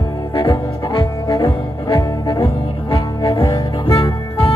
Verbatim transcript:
(no speech)